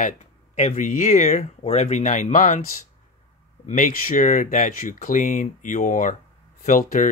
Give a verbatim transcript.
that every year or every nine months, make sure that you clean your filters